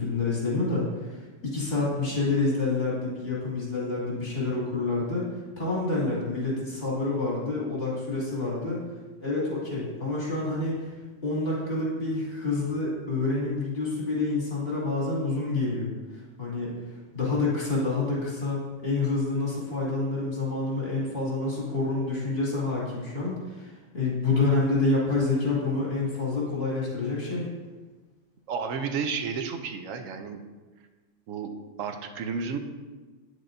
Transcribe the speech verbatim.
filmler izleniyor da iki saat bir şeyler izlerlerdi, bir yapım izlerlerdi, bir şeyler okurlardı. Tamam derlerdi, milletin sabrı vardı, odak süresi vardı. Evet okey ama şu an hani on dakikalık bir hızlı öğrenim videosu bile insanlara bazen uzun geliyor. Hani daha da kısa, daha da kısa, en hızlı nasıl faydalanırım, zamanımı en fazla nasıl korurum düşüncesi hakim şu an. E, bu dönemde de yapay zeka bunu en fazla kolaylaştıracak şey. Abi bir de şey de çok iyi ya. Yani bu artık günümüzün